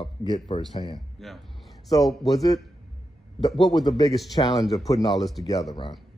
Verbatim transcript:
get firsthand. Yeah. So was it, what was the biggest challenge of putting all this together, Ron?